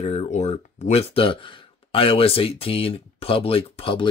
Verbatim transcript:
or, or with the i O S eighteen public public